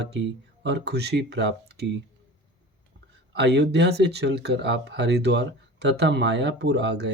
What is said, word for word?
की और खुशी प्राप्त की। अयोध्या से चलकर आप हरिद्वार तथा मायापुर आ गए।